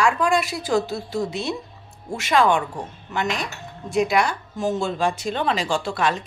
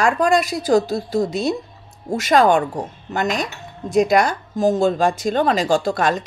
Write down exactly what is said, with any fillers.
তারপর আসি চতুর্থ দিন উষা অর্ঘ্য, মানে যেটা মঙ্গলবার ছিল, মানে গতকাল